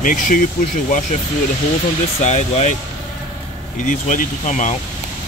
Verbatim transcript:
Make sure you push your washer through the holes on this side, right? It is ready to come out.